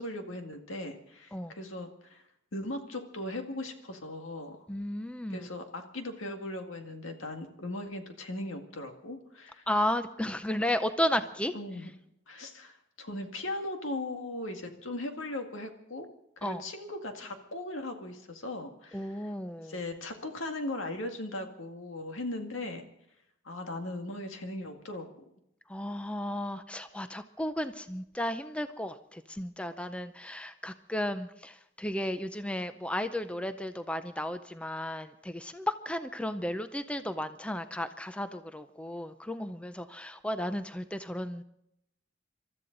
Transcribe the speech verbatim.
보려고 했는데 어. 그래서 음악 쪽도 해 보고 싶어서 음. 그래서 악기도 배워 보려고 했는데 난 음악에는 또 재능이 없더라고. 아, 그래? 어떤 악기? 어. 저는 피아노도 이제 좀 해 보려고 했고 그리고 어. 친구가 작곡을 하고 있어서 오. 이제 작곡하는 걸 알려준다고 했는데 아 나는 음악에 재능이 없더라고. 아, 와, 작곡은 진짜 힘들 것 같아. 진짜 나는 가끔 되게 요즘에 뭐 아이돌 노래들도 많이 나오지만 되게 신박한 그런 멜로디들도 많잖아. 가, 가사도 그러고. 그런 거 보면서 와, 나는 절대 저런